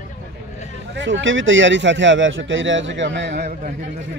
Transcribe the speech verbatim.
શું કેવી તૈયારી સાથે આવ્યા છો? કહી રહ્યા છે કે અમે ગાંધીનગરથી